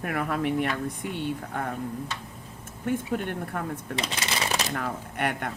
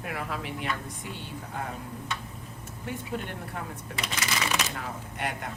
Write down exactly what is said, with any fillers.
I don't know how many I receive. Um, please put it in the comments below, and I'll add that